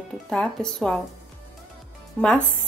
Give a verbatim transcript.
tá, pessoal? Mas